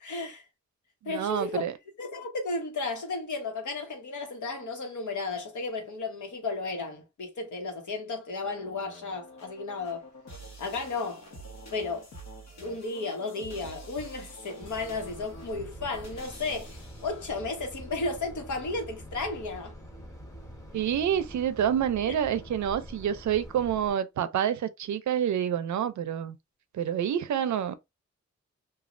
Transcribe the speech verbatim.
Pero yo No, fijo, pero ¿qué sacaste tu entrada? Yo te entiendo que acá en Argentina las entradas no son numeradas. Yo sé que, por ejemplo, en México lo eran. ¿Viste? Te- los asientos te daban lugar ya asignado. Acá no. Pero un día, dos días, una semana si sos muy fan, no sé. Ocho meses sin ver, no sé, tu familia te extraña. sí, sí, de todas maneras, es que no, si yo soy como el papá de esas chicas y le digo, no, pero, pero hija, no.